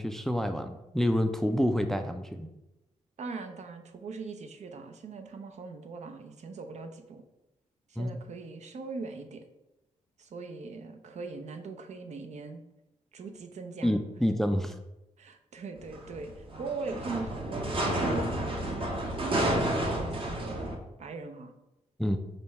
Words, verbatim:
去室外玩吗？例如徒步会带他们去吗？当然，当然，徒步是一起去的，现在他们好很多了啊，以前走不了几步，现在嗯，可以稍微远一点，所以可以难度可以每一年逐级增加。递递增。对对对，不过我也碰到很多就是白人哈、嗯。